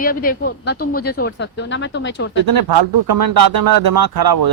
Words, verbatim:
अभी देखो ना तुम मुझे छोड़ सकते हो ना मैं तुम्हें छोड़ सकती हूँ। इतने फालतू कमेंट आते हैं मेरा दिमाग खराब हो जाता है।